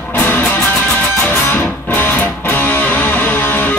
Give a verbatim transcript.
(no speech)